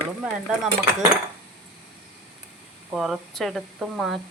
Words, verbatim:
വേണ്ട നമുക്ക് കുറച്ചെടുത്ത് മാറ്റി